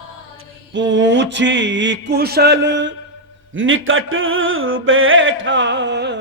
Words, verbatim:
पूछी कुशल निकट बैठा।